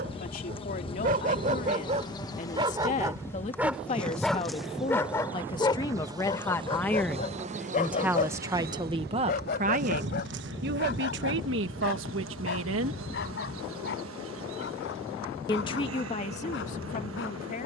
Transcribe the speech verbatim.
but she poured no ichor in, and instead the liquid fire spouted forth like a stream of red-hot iron. And Talus tried to leap up, crying, "You have betrayed me, false witch maiden. I entreat you by Zeus, from whom prayer